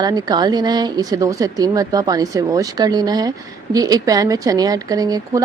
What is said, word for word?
निकाल देना है। इसे दो से तीन मरतबा पानी से वॉश कर लेना है। ये एक पैन में चने ऐड करेंगे।